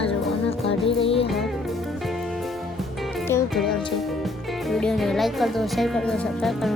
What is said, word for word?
અમે કાઢી રહીએ હા કેવું પડ્યું છે વિડીયોને લાઈક કરજો શેર કરજો સબસ્ક્રાઈબ કરજો